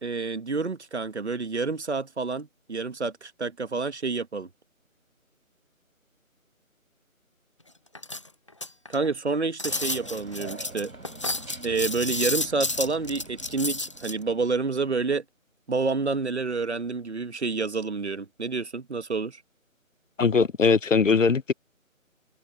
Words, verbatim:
Eee, diyorum ki kanka böyle yarım saat falan, yarım saat kırk dakika falan şey yapalım. Kanka sonra işte şey yapalım diyorum işte. Ee, böyle yarım saat falan bir etkinlik, hani babalarımıza böyle babamdan neler öğrendim gibi bir şey yazalım diyorum. Ne diyorsun? Nasıl olur? Kanka evet kanka özellikle